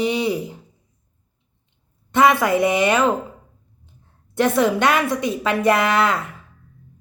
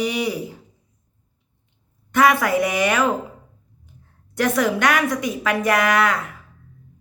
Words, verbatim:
ถ้าใส่แล้วจะเสริมด้านสติปัญญา